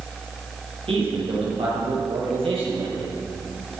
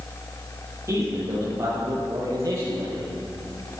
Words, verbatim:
He is the father of organizational activities.